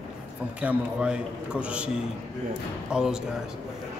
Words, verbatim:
from Cameron White, Coach Rasheed, all those guys.